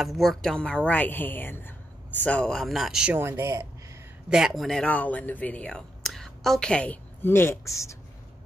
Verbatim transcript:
I've worked on my right hand, so I'm not showing that that one at all in the video. Okay, next.